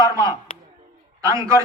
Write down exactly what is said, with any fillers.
शर्मा तांकर